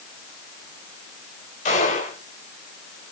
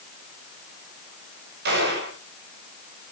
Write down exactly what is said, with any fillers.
(no speech)